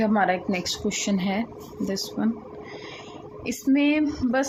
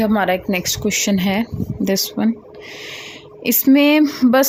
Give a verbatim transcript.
हमारा एक next question है दिस वन। इसमें बस